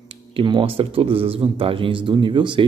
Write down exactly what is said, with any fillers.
que mostra todas as vantagens do nível seis.